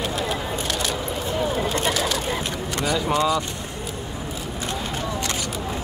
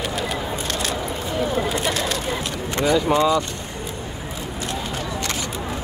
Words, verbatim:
お願いします。